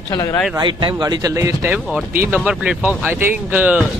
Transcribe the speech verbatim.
अच्छा लग रहा है। राइट टाइम गाड़ी चल रही है इस टाइम और तीन नंबर प्लेटफॉर्म आई थिंक